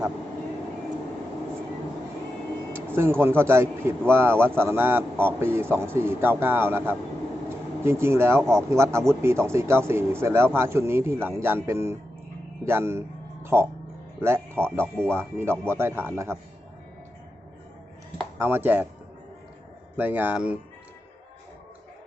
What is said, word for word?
ครับซึ่งคนเข้าใจผิดว่าวัดสารนาถออกปีสองสี่เก้าเก้านะครับจริงๆแล้วออกที่วัดอาวุธปีสองสี่เก้าสี่เสร็จแล้วพระชุดนี้ที่หลังยันเป็นยันเถาะและเถาะดอกบัวมีดอกบัวใต้ฐานนะครับเอามาแจกในงาน